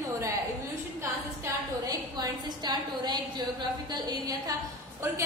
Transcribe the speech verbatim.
हो रहा है, इवोल्यूशन कहाँ से स्टार्ट हो रहा है, एक पॉइंट से स्टार्ट हो रहा है, एक जियोग्राफिकल एरिया था और